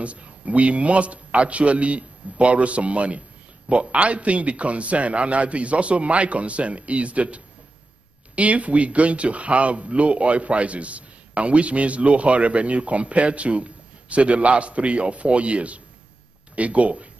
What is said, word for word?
we must actually borrow some money. But I think the concern, and I think it's also my concern, is that if we're going to have low oil prices, and which means low oil revenue compared to, say, the last three or four years ago,